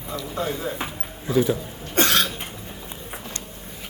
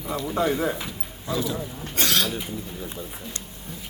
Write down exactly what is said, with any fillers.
ಊಟ ಇದೆ.